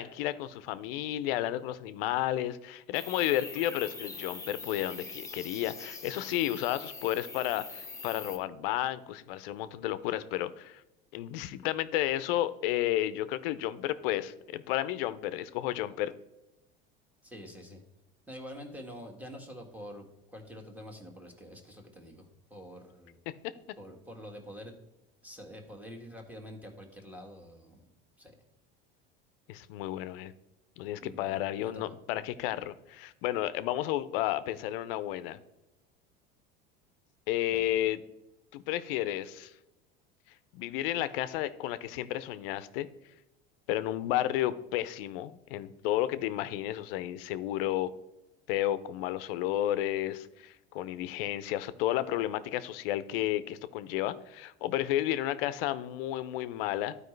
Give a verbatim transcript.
tranquila con su familia, hablando con los animales. Era como divertido, pero es que Jumper podía ir donde qui- quería. Eso sí, usaba sus poderes para, para robar bancos y para hacer un montón de locuras, pero indistintamente de eso, eh, yo creo que el Jumper, pues, eh, para mí Jumper, escojo Jumper. Sí, sí, sí. No, igualmente no, ya no solo por cualquier otro tema, sino por es que es que es lo que te digo, por, por, por lo de poder, sa- eh, poder ir rápidamente a cualquier lado. Sí. Es muy bueno, ¿eh? No tienes que pagar Ujú, y avión, no. todo. ¿Para qué carro? Bueno, eh, vamos a, a pensar en una buena. Venga. Eh, ¿tú prefieres vivir en la casa de- con la que siempre soñaste, pero en un barrio pésimo, en todo lo que te imagines, o sea, inseguro, feo, con malos olores, con indigencia, o sea, toda la problemática social que, que esto conlleva? ¿O prefieres vivir en una casa muy, muy mala?